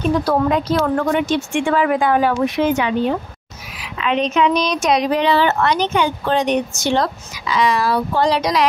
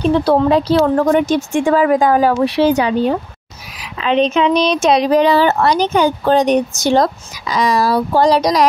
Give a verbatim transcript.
কিন্তু তোমরা কি অন্য কোনো টিপস দিতে পারবে তাহলে অবশ্যই জানিও। আর এখানে ট্যাডি বিয়ার আমার অনেক হেল্প করে দিচ্ছিল। কলাটা না